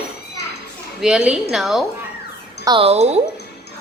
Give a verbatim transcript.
Really? No? Oh?